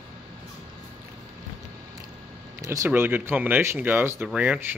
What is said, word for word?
It's a really good combination, guys. The ranch